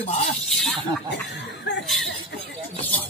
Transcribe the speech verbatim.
마.